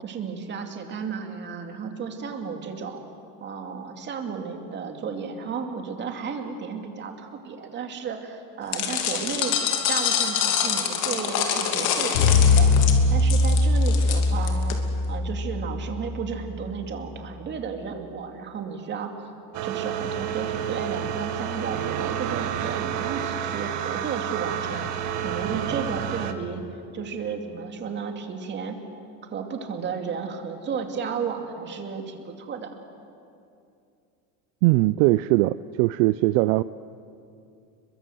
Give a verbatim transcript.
就是你需要写代码呀，然后做项目这种呃项目类的作业。然后我觉得还有一点比较特别的是，呃，在国内大部分考试你的作业是不会的，但是在这里的话，呃，就是老师会布置很多那种团队的任务，然后你需要就是和同学组队两三三个五个或者一个一起去合作去完成。我觉得这个对于就是怎么说呢，提前和不同的人合作交往还是挺不错的。嗯，对，是的，就是学校它